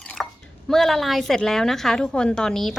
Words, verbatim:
เมื่อละลายเสร็จแล้วนะคะทุกคนตอนนี้